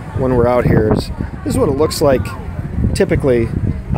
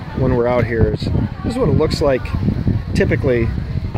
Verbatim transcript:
when we're out here is this is what it looks like typically